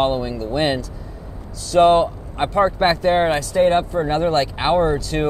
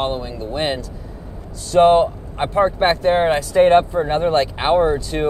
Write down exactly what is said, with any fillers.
following the wind. So I parked back there and I stayed up for another like hour or two